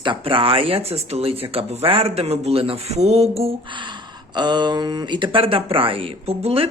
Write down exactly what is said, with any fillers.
Та Праia, це столиця Кабо-Верде, ми були на Фогу. Ем, і тепер на Праї. Побули